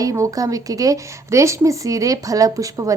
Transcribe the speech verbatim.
ಈ ಮೂಕಾಂಬಿಕೆಗೆ ರೇಷ್ಮೆ ಸೀರೆ ಫಲಪುಷ್ಪವನ್ನು